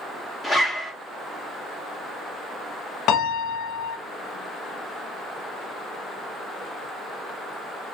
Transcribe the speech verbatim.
(no speech)